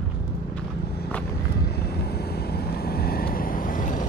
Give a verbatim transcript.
(no speech)